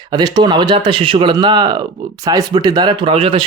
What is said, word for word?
ಅದೆಷ್ಟೋ ನವಜಾತ ಶಿಶುಗಳನ್ನು ಸಾಯಿಸಿಬಿಟ್ಟಿದ್ದಾರೆ ಅಥವಾ ನವಜಾತ